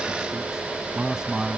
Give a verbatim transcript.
Smile, smile.